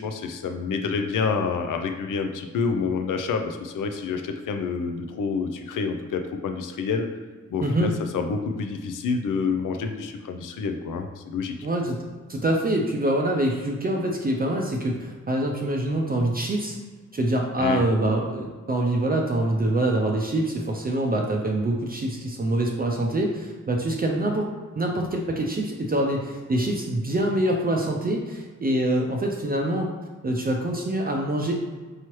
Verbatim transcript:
Je pense que ça m'aiderait bien à à réguler un petit peu au moment de l'achat parce que c'est vrai que si j'achète rien de de trop sucré, en tout cas trop industriel, bon au final ça Mmh. sera beaucoup plus difficile de manger du sucre industriel quoi, hein, c'est logique. Ouais, tout tout à fait et puis, bah, voilà, avec Yuka, en fait, ce qui est pas mal, c'est que, par exemple, imaginons, tu as envie de chips, tu vas te dire: «Ah, Mmh. heu, bah, heu, tu as envie, voilà, tu as envie de, voilà, d'avoir des chips» et forcément, bah, tu as quand même beaucoup de chips qui sont mauvaises pour la santé. Bah, tu scannes n'importe n'importe quel paquet de chips et tu auras des des chips bien meilleurs pour la santé et heu, en fait, finalement, heu, tu vas continuer à manger